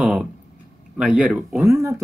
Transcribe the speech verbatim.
まあ、いわゆる女と